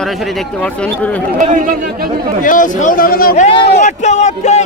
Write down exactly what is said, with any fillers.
সরাসরি দেখতে পাচ্ছেন।